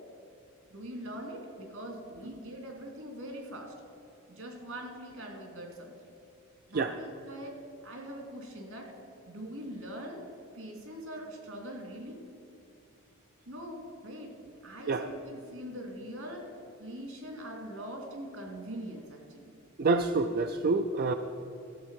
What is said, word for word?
Do you learn it? Because we get everything very fast. Just one click and we get something. That Yeah. is why I have a question that do we learn patience or struggle really? No, right? I Yeah, simply feel the real lesson are lost in convenience actually. that's true. That's true. Uh,